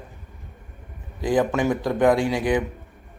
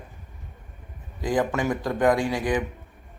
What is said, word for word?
ਤੇ ਆਪਣੇ ਮਿੱਤਰ ਪਿਆਰੀ ਨੇਗੇ